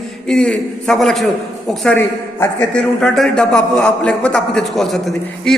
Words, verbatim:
ఇది సభ లక్షణం. ఒకసారి అతిగా తెలివి ఉంటుంటుంది, డబ్బు అప్పు లేకపోతే అప్పు తెచ్చుకోవాల్సి వస్తుంది. ఈ